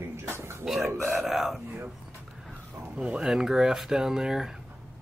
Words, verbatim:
Just close. Check that out. Yep. Oh, little end graft down there.